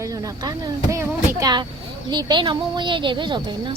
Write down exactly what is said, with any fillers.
rồi là cá nó thế không bị cà đi bé nó mua mua dây để bé rồi bé nó